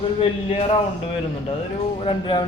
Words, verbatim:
വലിയ റൗണ്ട് വരുന്നുണ്ട്, അതൊരു രണ്ട്